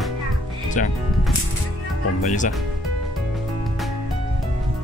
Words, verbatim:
这样，我们的意思。